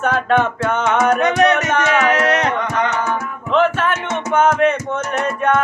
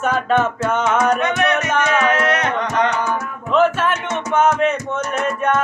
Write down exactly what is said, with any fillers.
ਸਾਡਾ ਪਿਆਰ ਭੁਲਾਇਓ ਨਾ, ਉਹ ਸਾਨੂੰ ਪਾਵੇ ਭੁੱਲ ਜਾ।